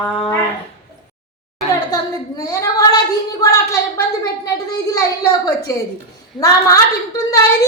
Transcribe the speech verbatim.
నేను కూడా దీన్ని కూడా అట్లా ఇబ్బంది పెట్టినట్టుగా ఇది లైన్లోకి వచ్చేది. నా మాట వింటుందా ఇది?